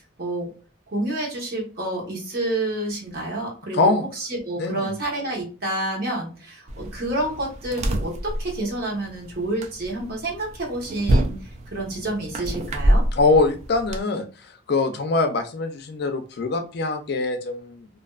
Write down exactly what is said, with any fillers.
뭐 공유해 주실 거 있으신가요? 그리고 어. 혹시 뭐 그런 네네. 사례가 있다면 어 그런 것들 좀 어떻게 개선하면은 좋을지 한번 생각해 보신 그런 지점이 있으실까요? 어 일단은 그 정말 말씀해 주신 대로 불가피하게 좀